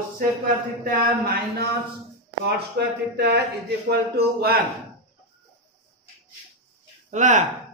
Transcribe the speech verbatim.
sec square theta minus cot square theta is equal to one.